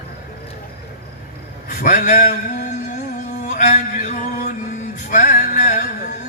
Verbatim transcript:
فلهم أجر فلهم